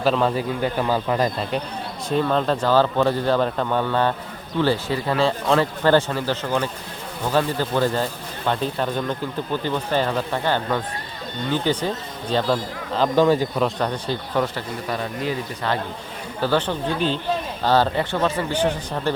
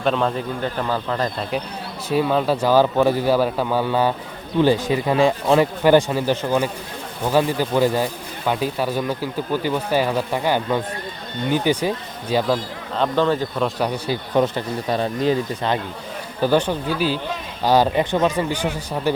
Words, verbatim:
তার মাঝে কিন্তু একটা মাল পাঠায় থাকে, সেই মালটা যাওয়ার পরে যদি আবার একটা মাল না তুলে সেখানে অনেক পেরেশানি দর্শক, অনেক ভোগান্তিতে পড়ে যায় পার্টি। তার জন্য কিন্তু প্রতি বস্তায় এক হাজার টাকা অ্যাডভান্স নিতেছে, যে আপনার আপডাউনের যে খরচটা আছে সেই খরচটা কিন্তু তারা নিয়ে নিতেছে আগে। তো দর্শক, যদি আর একশো পার্সেন্ট বিশ্বাসের সাথে